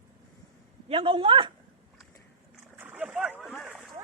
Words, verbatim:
ยังกับหัว